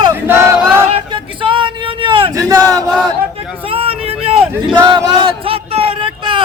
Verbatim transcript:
जिंदाबाद भारतीय किसान यूनियन जिंदाबाद भारतीय किसान यूनियन जिंदाबाद।